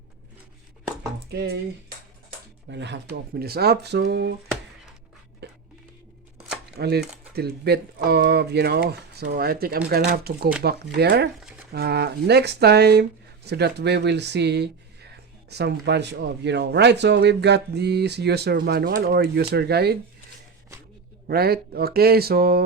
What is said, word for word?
Okay. Gonna have to open this up. So a little bit of, you know, so I think I'm gonna have to go back there uh, next time, so that way we'll see some bunch of, you know, right? So we've got this user manual or user guide, right? Okay, so